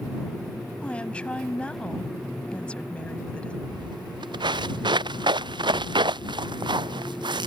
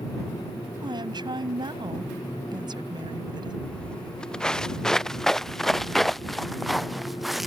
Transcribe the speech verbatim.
"I am trying now," answered Mary Flitted.